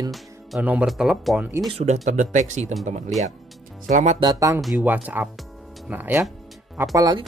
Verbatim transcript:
nomor telepon ini sudah terdeteksi teman-teman. Lihat, selamat datang di WhatsApp. Nah ya, apalagi